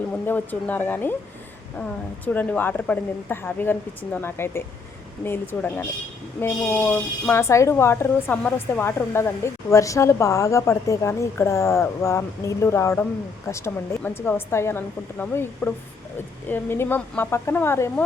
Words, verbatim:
ముందే వచ్చి ఉన్నారు కానీ చూడండి వాటర్ పడింది, ఎంత హ్యాపీగా అనిపించిందో నాకైతే నీళ్ళు చూడంగానే. మేము మా సైడు వాటర్ సమ్మర్ వస్తే వాటర్ ఉండదండి, వర్షాలు బాగా పడితే కానీ ఇక్కడ నీళ్లు రావడం కష్టం అండి. మంచిగా వస్తాయి అని అనుకుంటున్నాము. ఇప్పుడు మినిమం మా పక్కన వారేమో